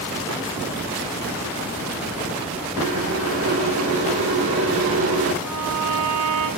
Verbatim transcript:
(no speech)